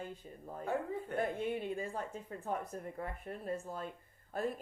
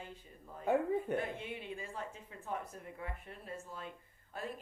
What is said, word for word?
Like, oh really? At uni, there's like different types of aggression. There's like, I think